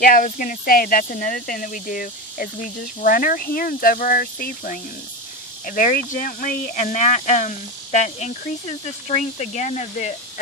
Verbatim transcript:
Yeah, I was going to say, that's another thing that we do, is we just run our hands over our seedlings very gently, and that um, that increases the strength again of the